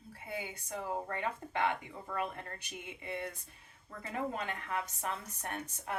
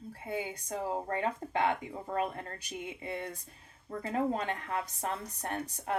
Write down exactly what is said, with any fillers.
Okay, so right off the bat, the overall energy is we're going to want to have some sense